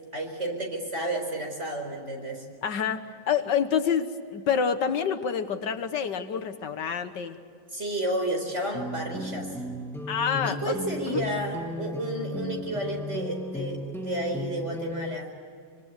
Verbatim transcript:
hay gente que sabe hacer asado, ¿me entiendes? Ajá. Ah, entonces, pero también lo puedo encontrar, no sé, en algún restaurante. Sí, obvio, se llaman parrillas. ¿Y Ah, cuál o- ujú. sería un, un- un equivalente de, de ahí, de Guatemala?